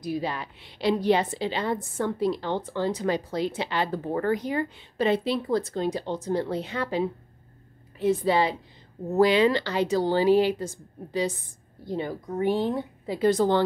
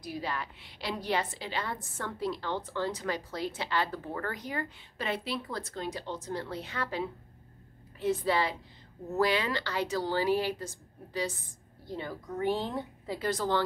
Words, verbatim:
do that. And yes, it adds something else onto my plate to add the border here, but I think what's going to ultimately happen is that when I delineate this, this, you know, green that goes along